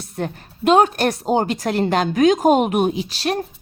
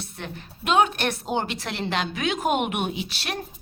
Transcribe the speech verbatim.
dört s orbitalinden büyük olduğu için